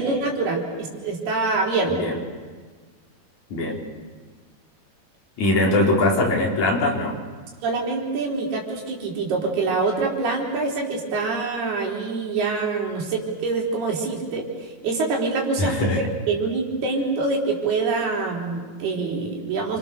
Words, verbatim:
es natural, es- está abierto. Bien, bien. ¿Y dentro de tu casa tenés plantas, no? Solamente mi cactus chiquitito, porque la otra planta, esa que está ahí ya, no sé qué, de- cómo decirte, esa también la puse afuera en un intento de que pueda, mm, eh, digamos,